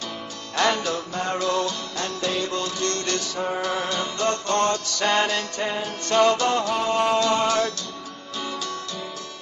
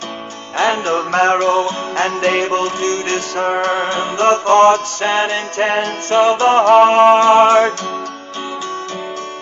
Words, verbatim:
and of marrow, and able to discern the thoughts and intents of the heart.